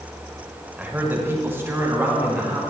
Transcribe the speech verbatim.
I heard the people stirring around in the house.